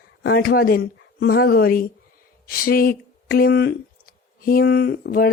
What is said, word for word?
आठवां दिन महागौरी। श्री क्लीं ह्रीं